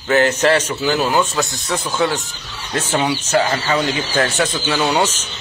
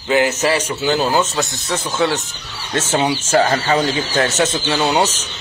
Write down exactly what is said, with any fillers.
بساسو اتنين ونص، بس الساسو خلص لسه هنحاول نجيب تاني. ساسو اتنين ونص